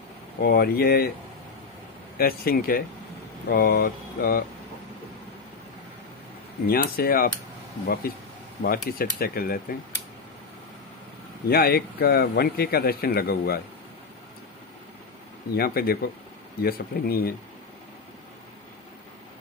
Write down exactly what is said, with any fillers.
और ये S sink है और यहाँ से आप वापस बाहर की सेट चेक कर लेते हैं। यहाँ एक वन के का रेस्टेंट लगा हुआ है। यहाँ पे देखो ये सप्लाई नहीं है।